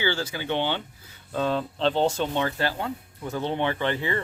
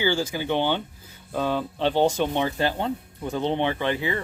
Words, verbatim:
here that's going to go on. Um, I've also marked that one with a little mark right here.